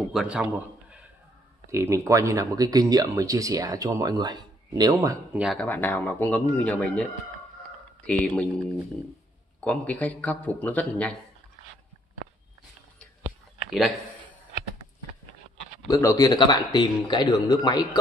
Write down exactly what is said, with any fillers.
gần xong rồi thì mình coi như là một cái kinh nghiệm mình chia sẻ cho mọi người. Nếu mà nhà các bạn nào mà có ngấm như nhà mình ấy thì mình có một cái cách khắc phục nó rất là nhanh. Thì đây, bước đầu tiên là các bạn tìm cái đường nước máy